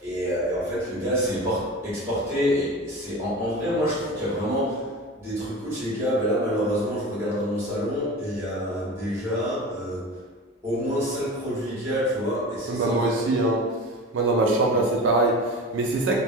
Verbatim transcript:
Et, euh, et en fait, le gars s'est por- exporté. Et c'est en, en vrai, moi, je trouve qu'il y a vraiment des trucs cool chez Gab. Et là, malheureusement, je regarde dans mon salon et il y a déjà euh, au moins cinq produits qu'il y a, tu vois. Et c'est Bah, ça. moi aussi, hein. Moi dans ma chambre, là, c'est pareil. Mais c'est ça